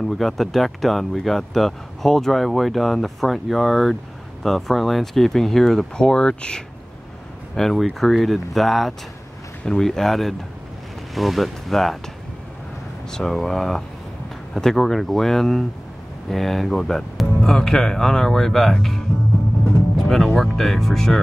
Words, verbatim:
We got the deck done, we got the whole driveway done, the front yard, the front landscaping here, the porch, and we created that and we added a little bit to that. So uh, I think we're gonna go in and go to bed. Okay, on our way back. It's been a work day for sure.